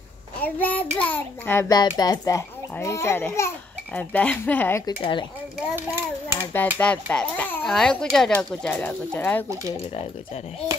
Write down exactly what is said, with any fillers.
아빠빠빠. 아이 잘해. 아빠빠. 아이고 잘해. 아빠빠빠. 아이고 잘해. 아이고 잘해. 아이고 잘해. 아이고 잘해. 아이고 잘해.